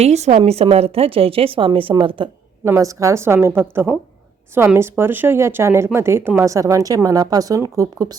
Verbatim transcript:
श्री स्वामी समर्थ. जय जय स्वामी समर्थ. नमस्कार स्वामी भक्त हो. स्वामी स्पर्श या चॅनेलमध्ये तुम्हा सर्वांचे मनापासून खूप खूप